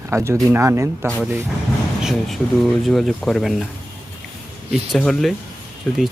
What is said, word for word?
আর যদি না নেন তাহলে শুধু যোগাযোগ করবেন না, ইচ্ছা হলে যদি